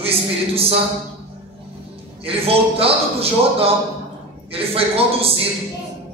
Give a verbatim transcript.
do Espírito Santo. Ele voltando do Jordão, ele foi conduzido